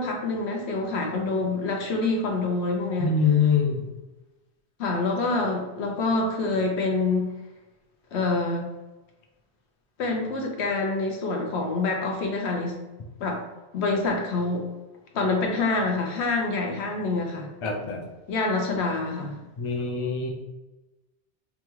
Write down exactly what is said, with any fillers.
พักหนึ่งนะเซลล์ขายคอนโดลักชัวรี่คอนโดอะไรพวกเนี้ยอืมค่ะแล้วก็แล้วก็เคยเป็นเอ่อเป็นผู้จัดการในส่วนของแบ็กออฟฟิศนะคะในแบบบริษัทเขาตอนนั้นเป็นห้างอะค่ะห้างใหญ่ห้างหนึ่งอะค่ะครับครับย่านรัชดาค่ะอืม